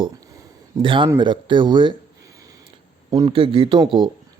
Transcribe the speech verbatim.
ध्यान में रखते हुए उनके गीतों को